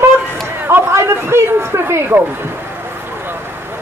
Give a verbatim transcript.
auf eine Friedensbewegung.